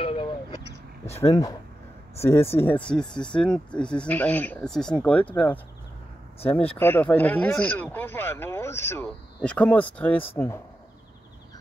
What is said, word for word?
Ich bin, Sie, Sie, Sie, Sie, sind, Sie, sind ein, Sie sind Gold wert. Sie haben mich gerade auf eine Riesen... Wo wohnst du? Guck mal, wo wohnst du? Ich komme aus Dresden.